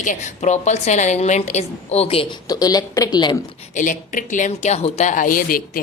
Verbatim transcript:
ठीक है। Proper cell arrangement is okay. तो इलेक्ट्रिक लैंप, इलेक्ट्रिक लैंप क्या होता है आइए देखते हैं।